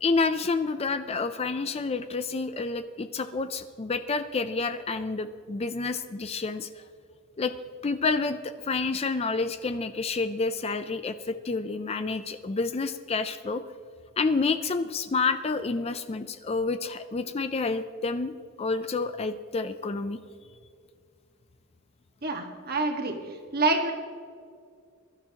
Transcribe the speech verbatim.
In addition to that, uh, financial literacy, uh, like it supports better career and business decisions. Like people with financial knowledge can negotiate their salary effectively, manage business cash flow, and make some smarter investments, uh, which which might help them also help the economy. Yeah, I agree. Like